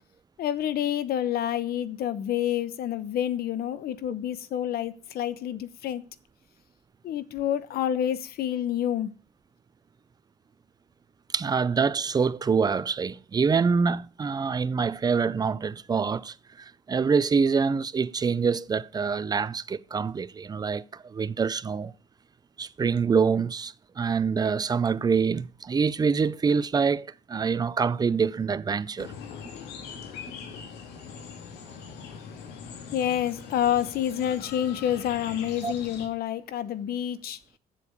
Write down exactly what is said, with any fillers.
Every day, the light, the waves, and the wind, you know, it would be so light, slightly different. It would always feel new. Uh, that's so true, I would say. Even uh, in my favorite mountain spots, every seasons it changes that uh, landscape completely. You know, like winter snow, spring blooms, and uh, summer green. Each visit feels like uh, you know complete different adventure. Yes, uh, seasonal changes are amazing, you know, like at the beach.